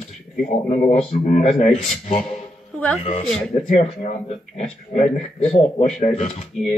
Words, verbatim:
Dus die opname was het niks. Hoe oud is je? De terug aan de. Ja, was dat.